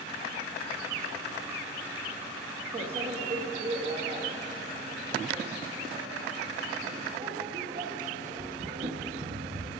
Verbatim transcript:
(no speech)